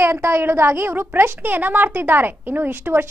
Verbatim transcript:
ಅಂತ ಹೇಳೋದಾಗಿ ಇವರು ಪ್ರಶ್ನೆಯನ್ನ ಮಾಡ್ತಿದ್ದಾರೆ. ಇನ್ನು ಇಷ್ಟು ವರ್ಷ